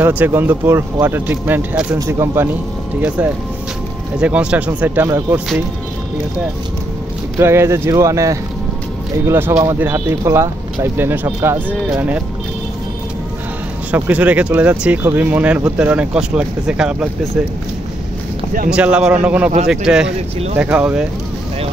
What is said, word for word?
হচ্ছে গন্ধপুর water treatment SNC company, ঠিক আছে। এই যে কনস্ট্রাকশন সাইটটা আমরা করছি, ঠিক আছে। একটু আগে যে জিরো ওয়ানে এইগুলো সব আমাদের হাতেই খোলা, পাইপলাইনের সব কাজ, এরানের সব কিছু রেখে চলে যাচ্ছি। খুবই মনের ভিতরে অনেক কষ্ট লাগতেছে, খারাপ লাগতেছে। ইনশাল্লাহ আবার অন্য কোনো প্রজেক্টে দেখা হবে।